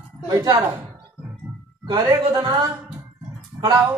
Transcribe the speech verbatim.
बेचारा करे को धना खड़ा हो